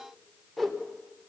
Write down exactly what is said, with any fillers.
(no speech)